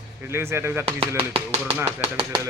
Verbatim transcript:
লেগেছে এটা চারটে পিছিয়ে লেগে উপরে না চারটে পিছিয়ে